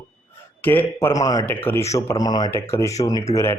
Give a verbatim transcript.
કે પરમાણુ એટેક કરીશું, પરમાણુ એટેક કરીશું, ન્યુક્લિયર